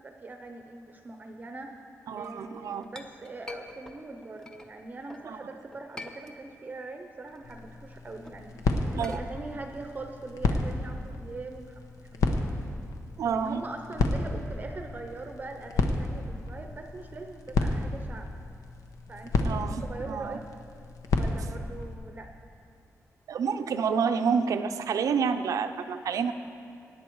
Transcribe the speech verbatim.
في اغاني انجلش معينه اه اه بس في المود برضه. يعني انا مثلا حضرت فرح قبل كده ما كانش فيه اغاني بصراحه، ما حبيتهوش قوي يعني. الاغاني هاديه خالص واللي هي اغاني عمرو دياب اه هم اصلا زهقوا في الاخر غيروا بقى الاغاني الثانيه بالفايب، بس مش لازم تبقى حاجه شعب. فانت ممكن تغيري رايك ولا برضه لا؟ ممكن والله ممكن، بس حاليا يعني لا، انا حاليا